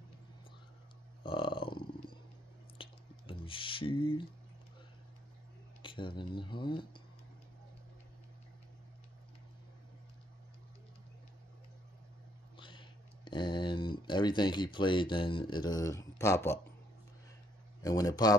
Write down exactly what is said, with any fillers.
Um, let me see. Kevin Hart. And everything he played, then it'll pop up. And when it pops